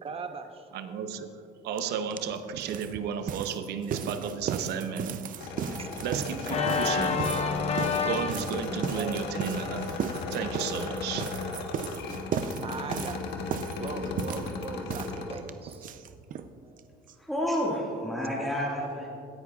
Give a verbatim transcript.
And also, also I want to appreciate every one of us for being this part of this assignment. Let's keep on pushing. God is going to do a new thing in our life. Thank you so much. Oh my God.